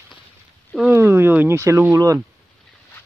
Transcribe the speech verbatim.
Ừ rồi như xe lu luôn.